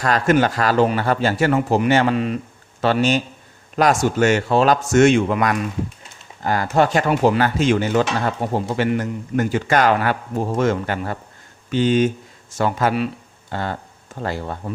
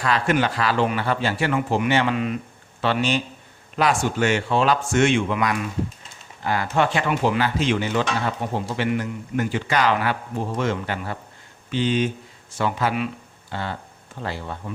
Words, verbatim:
ราคาขึ้นราคาลงนะครับอย่างเช่นของผมเนี่ยมันตอนนี้ล่าสุดเลยเขารับซื้ออยู่ประมาณอ่าท่อแคทของผมนะที่อยู่ในรถนะครับของผมก็เป็นหนึ่งจุดเก้านะครับบูพาวเวอร์เหมือนกันครับปีสองพันอ่าเท่าไหร่วะผม